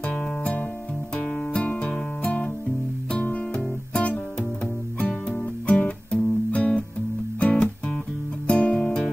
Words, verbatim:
(no speech)